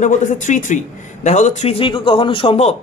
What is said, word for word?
এটা বলতেছে three three. দেখা হলো থ্রি থ্রি কখনো সম্ভব?